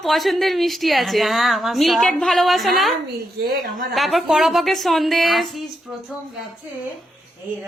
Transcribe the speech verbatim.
পছন্দের মিষ্টি আছে। মিল্ক কেক ভালোবাসো না? তারপর করপকের সন্দেশ প্রথম গেছে।